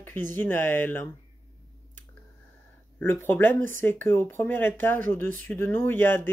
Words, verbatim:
cuisine à elle. Le problème, c'est qu'au premier étage, au-dessus de nous, il y a des